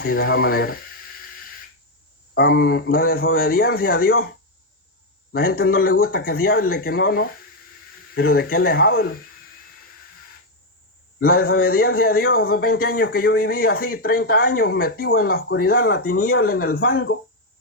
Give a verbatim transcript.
Sí, déjame leer. Um, la desobediencia a Dios. La gente no le gusta que se hable, que no, no. Pero ¿de qué les hablo? La desobediencia a Dios, esos veinte años que yo viví así, treinta años metido en la oscuridad, en la tiniebla, en el fango.